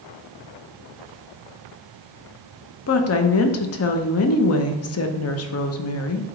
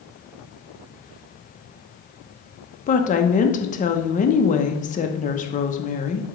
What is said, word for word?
"But I meant to tell you anyway," said Nurse Rosemary.